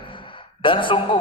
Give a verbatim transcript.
Dan sungguh